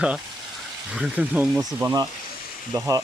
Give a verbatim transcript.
Buranın olması bana daha